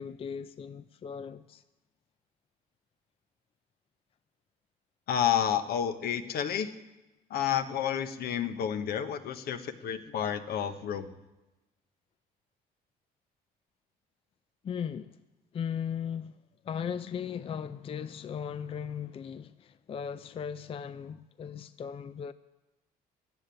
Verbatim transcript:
few days in Florence. Uh, oh, Italy? I've always dreamed going there. What was your favorite part of Rome? Hmm. Mm, honestly, uh, just wondering the uh, stress and uh, stumble